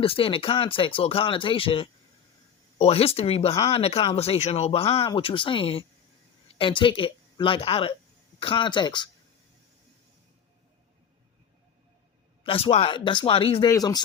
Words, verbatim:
understand the context or connotation or history behind the conversation or behind what you're saying and take it like out of context. That's why, that's why these days I'm